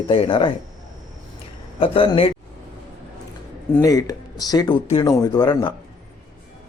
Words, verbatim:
देता येणार आहे. आता नेट नेट सेट उत्तीर्ण उमेदवारांना